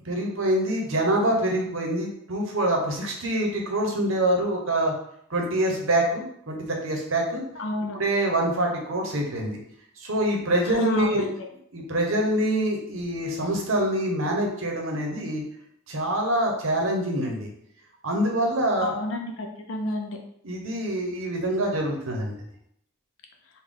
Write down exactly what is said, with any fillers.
పెరిగిపోయింది. జనాభా పెరిగిపోయింది. టూ ఫోర్ అప్పుడు సిక్స్టీ ఎయిటీ క్రోర్స్ ఉండేవారు ఒక twenty years back, twenty thirty years back. అవును. ఇప్పుడే వన్ ఫార్టీ క్రోర్స్ అయిపోయింది. సో ఈ ఆ! ప్రజల్ని అయిపోయింది. ఈ ప్రజల్ని, ఈ సంస్థల్ని మేనేజ్ చేయడం అనేది చాలా ఛాలెంజింగ్ అండి. అందువల్ల అవునండి. ఖచ్చితంగా అండి. ఇది ఈ విధంగా జరుగుతున్నదండి అది.